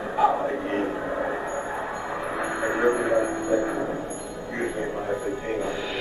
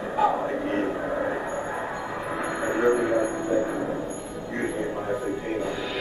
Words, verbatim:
Oh, yeah. I really got to say, usually when I say team,